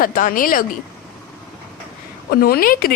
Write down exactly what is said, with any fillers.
बताने लगी। उन्होंने